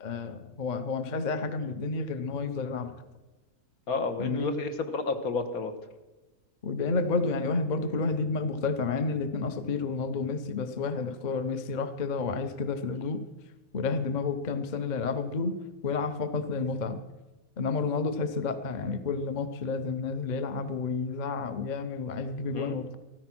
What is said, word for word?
آه هو هو مش عايز اي حاجه من الدنيا غير ان هو يفضل يلعب. اه اه، وانه يخ- يكسب بطولات اكتر واكتر واكتر. ويبين لك برضو يعني واحد برضو كل واحد ليه دماغ مختلفة، مع ان الاتنين اساطير رونالدو وميسي، بس واحد اختار ميسي راح كده هو عايز كده في الهدوء وريح دماغه الكام سنة اللي يلعبهم دول ويلعب فقط للمتعة. انما رونالدو تحس لأ، يعني كل ماتش لازم نازل يلعب ويزعق ويعمل وعايز يجيب اجوان مم. وبتاع.